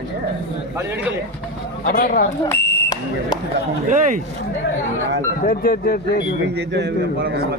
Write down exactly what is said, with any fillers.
சரி சரி சரி சரி